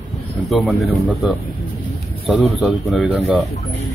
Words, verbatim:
ఎంతో మందిని ఉన్నత చదువులు చదువుకునే విధంగా